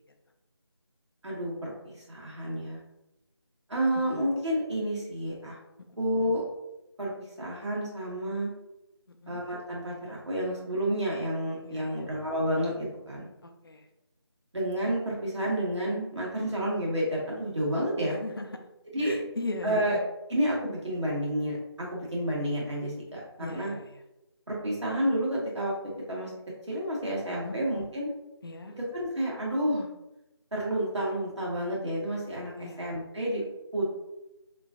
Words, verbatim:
gitu. Aduh perpisahan ya, eee, mungkin ini sih aku perpisahan sama, eee, Mhm. mantan pacar aku yang sebelumnya yang Iya. yang udah lama banget gitu kan. Oke. Dengan perpisahan dengan mantan calon gebetan, aduh jauh banget ya. Jadi, Iya eee, iya. ini aku bikin bandingnya aku bikin bandingan aja sih Kak, Iya karena iya iya. perpisahan dulu ketika waktu kita masih kecil, masih Mhm. SMP mungkin, Iya. itu kan kayak aduh terlunta-lunta banget ya, itu masih anak Iya. SMP di put